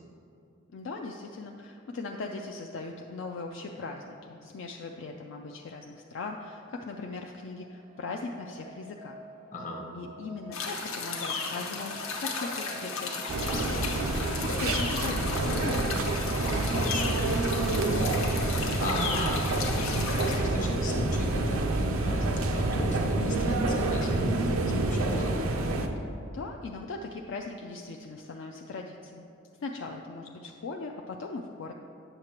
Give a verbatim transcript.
Да, действительно. Вот иногда дети создают новые общие праздники, смешивая при этом обычаи разных стран, как, например, в книге «Праздник на всех языках». Ага. И именно эта команда рассказывала, как чувствует себя чаще А, сложный случай, когда быстро рассказывают, звучало. Да, иногда такие праздники действительно становятся традицией. Сначала это может быть в школе, а потом и в городе.